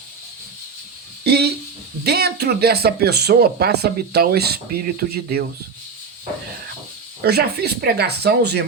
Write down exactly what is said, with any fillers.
E dentro dessa pessoa passa a habitar o Espírito de Deus. Eu já fiz pregação, os irmãos